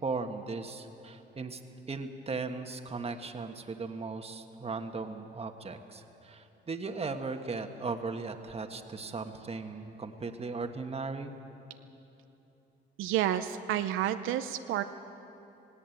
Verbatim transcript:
form these inst- intense connections with the most random objects. Did you ever get overly attached to something completely ordinary? Yes, I had this spark